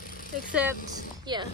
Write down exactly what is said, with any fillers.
Except, yeah.